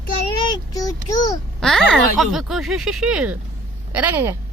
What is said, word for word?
Kalau cucu. Ah, kopi susu. Kadang-kadang.